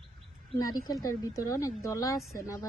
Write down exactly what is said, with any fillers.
নারিকেলটার ভিতরে অনেক দলা আছে না।